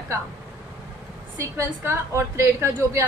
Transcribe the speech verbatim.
का सीक्वेंस का और थ्रेड का जो भी